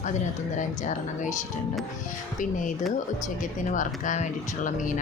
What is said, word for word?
അതിനകത്തുനിന്ന് ഒരു അഞ്ചാറെണ്ണം കഴിച്ചിട്ടുണ്ട്. പിന്നെ ഇത് ഉച്ചക്കത്തിന് വറുക്കാൻ വേണ്ടിയിട്ടുള്ള മീനാണ്.